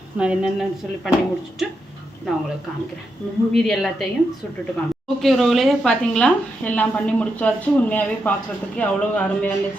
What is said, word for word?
நான் என்னென்னு சொல்லி பண்ணி முடிச்சுட்டு நான் உங்களுக்கு காமிக்கிறேன். மீதி எல்லாத்தையும் சுட்டுட்டு காமிக்கிறேன். ஓகே ரோலே பார்த்தீங்களா, எல்லாம் பண்ணி முடிச்சாச்சு. உண்மையாகவே பார்க்குறதுக்கு அவ்வளோ அருமையாக இருந்துச்சு.